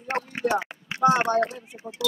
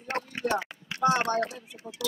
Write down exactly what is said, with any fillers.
William. Baba ya Remse Cotu.